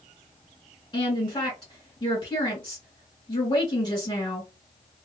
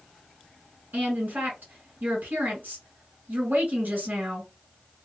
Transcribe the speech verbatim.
And in fact, your appearance, you're waking just now,